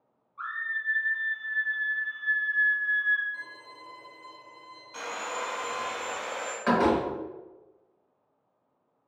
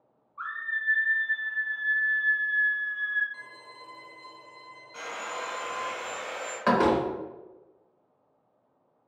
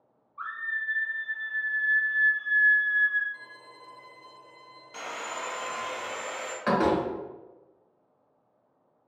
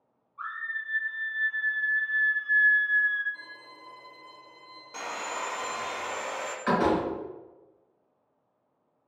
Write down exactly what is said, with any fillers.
(no speech)